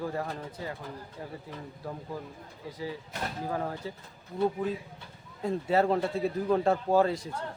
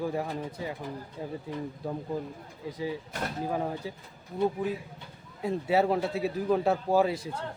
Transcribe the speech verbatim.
তো দেখানো হয়েছে, এখন এভরিথিং দমকল এসে নিবানো হয়েছে। পুরোপুরি দেড় ঘন্টা থেকে দুই ঘন্টার পর এসেছে।